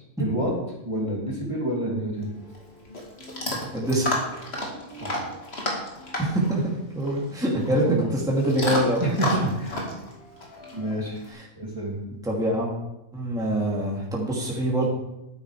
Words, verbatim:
بالوات ولا الديسيبل ولا النيوتن؟ الديسيبل. يا ريتني كنت استنيت الإجابة ده. ماشي اسأل. طب يا عم، طب بص فيه برضه